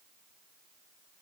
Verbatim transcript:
(no speech)